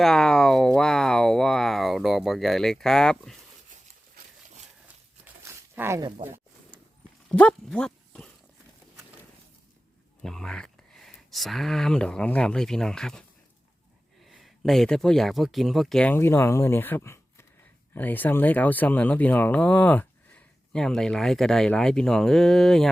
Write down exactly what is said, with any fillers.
ว้าวว้าวว้าวดอกบักใหญ่เลยครับใช่เลยบ่วับวับน้ำมากสามดอกงามๆเลยพี่น้องครับได้แต่พ่ออยากพ่อกินพ่อแกงพี่น้องมือนี้ครับอะไรซ้ำได้ก็เอาซ้ำหน่อยเนาะพี่น้องเนาะย่ามได้หลายก็ได้หลายพี่น้องเอ้ย